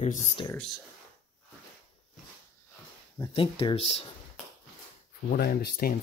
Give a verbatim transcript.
there's the stairs. I think there's, from what I understand,